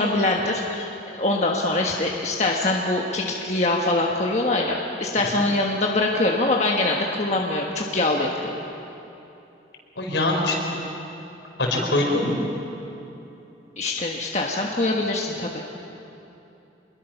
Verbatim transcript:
bilərdir. Ondan sonra işte istersen bu kekikli yağ falan koyuyorlar ya. İstersen onun yanında bırakıyorum ama ben genelde kullanmıyorum. Çok yağlı yapıyor. O yağın için acı koyulur mu? İşte istersen koyabilirsin tabii.